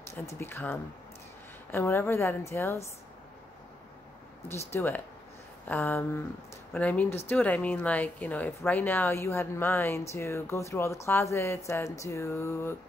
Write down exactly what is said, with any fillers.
and to be calm. And whatever that entails, just do it. Um, when I mean just do it, I mean like, you know, if right now you had in mind to go through all the closets and to